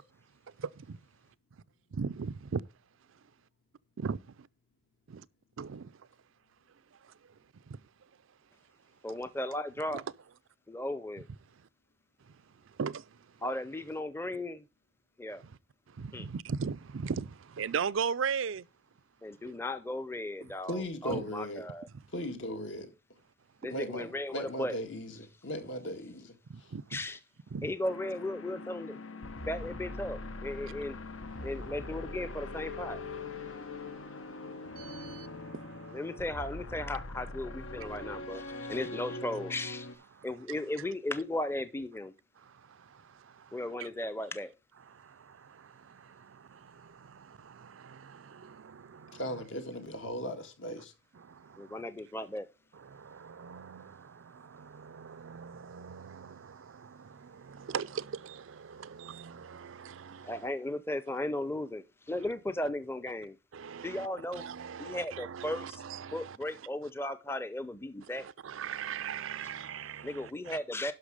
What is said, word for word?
So once that light drops, it's over with. All that leaving on green, yeah. Hmm. And don't go red. And do not go red, dog. Please go oh, red. My God. Please go red. This nigga went red with a butt. Make my day easy. Make my day easy. And he go red, we'll, we'll tell him to back that bitch up. And, and, and let's do it again for the same pot. Let me tell you how. Let me tell you how, how good we feeling right now, bro. And it's no troll. If, if, if we if we go out there and beat him, we'll run his ass right back. Sounds like there's gonna be a whole lot of space. We'll run that bitch right back. I, I ain't, let me tell you something. I ain't no losing. Let, let me put y'all niggas on game. Do y'all know he had the first foot brake overdrive car that ever beat Zach? Nigga, we had the best.